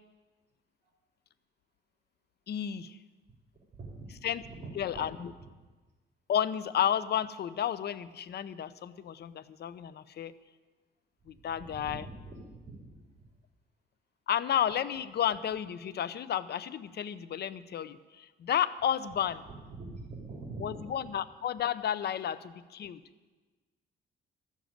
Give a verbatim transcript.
he sent the girl a nude on his her husband's phone. That was when he, she now knew that something was wrong, that he's having an affair with that guy. And now let me go and tell you the future. I shouldn't have I shouldn't be telling you, but let me tell you. That husband was the one that ordered that Lila to be killed.